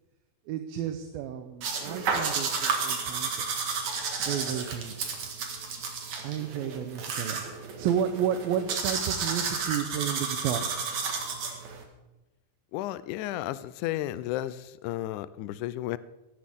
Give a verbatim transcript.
It just, um, I find it very, very painful. I enjoy the music a lot. So what, what, what type of music do you play on the guitar? Well, yeah, as I say in the last uh, conversation we had,